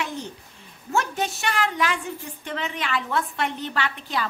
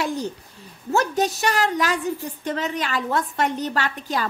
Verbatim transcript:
خليك مدة شهر لازم تستمري على الوصفة اللي بعطيك اياها.